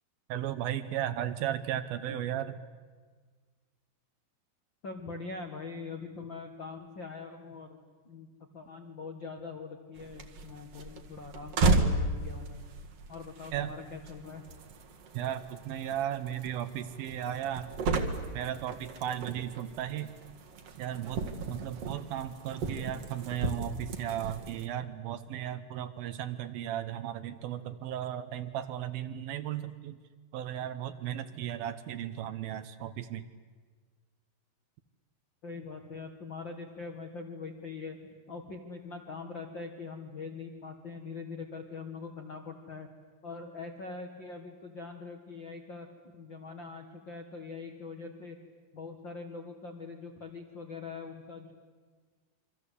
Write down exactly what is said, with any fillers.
Hello भाई, क्या हालचाल, क्या कर रहे हो यार। सब बढ़िया है भाई। अभी तो मैं काम से आया हूँ और हम्म, थकान बहुत ज्यादा हो रखी है। मैं तो थोड़ा आराम करने के लिए हो गया हूँ। और बताओ क्या तुम्हारा क्या चल रहा है। यार, कुछ नहीं यार, मैं भी ऑफिस से आया। मेरा तो ऑफिस पाँच बजे ही छूटता है। यार बहुत मतलब बहुत काम करके यार थक गया हूँ ऑफिस से आके। यार बॉस ने यार पूरा परेशान कर दिया आज हमारा दिन। तो मतलब पूरा टाइम पास वाला दिन नहीं बोल सकते, पर यार बहुत मेहनत की यार आज के दिन तो हमने आज ऑफिस में। सही बात है यार, तुम्हारा जैसे वैसा भी वैसा ही है। ऑफिस में इतना काम रहता है कि हम झेल नहीं पाते हैं, धीरे धीरे करके हम लोग को करना पड़ता है। और ऐसा है कि अभी तो जान रहे हो कि ए आई का जमाना आ चुका है, तो ए आई की वजह से बहुत सारे लोगों का, मेरे जो कलीग्स वगैरह है उनका